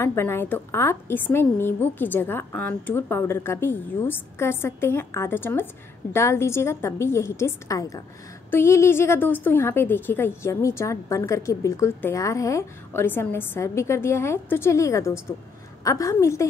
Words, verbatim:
बनाएं तो आप इसमें नींबू की जगह आमचूर पाउडर का भी यूज़ कर सकते हैं। आधा चम्मच डाल दीजिएगा, तब भी यही टेस्ट आएगा। तो ये लीजिएगा दोस्तों, यहाँ पे देखिएगा यमी चाट बन करके बिल्कुल तैयार है और इसे हमने सर्व भी कर दिया है। तो चलिएगा दोस्तों, अब हम मिलते हैं